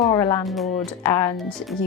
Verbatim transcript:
are a landlord and you